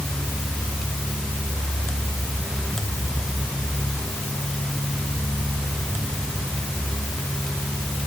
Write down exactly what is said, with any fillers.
(no speech)